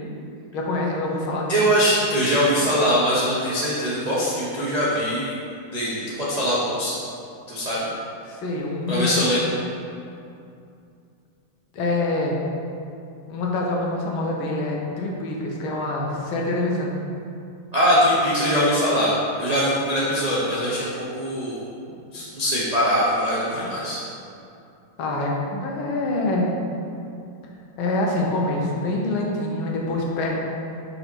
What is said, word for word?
Já conhece, já ouviu falar? Eu acho que eu já ouvi falar, mas eu não tenho certeza qual filme que eu já vi dele. Tu pode falar, moço? Tu sabe? Sei, Pra ver se eu um. lembro. É. Uma das obras mais famosas dele é Twin Peaks, que é uma série de televisão. Ah, Twin Peaks eu já ouvi falar. Eu já vi o primeiro episódio, mas eu achei um pouco, não sei, parado, não era demais. Ah, é. É, é assim, começo, bem lentinho, e depois pega.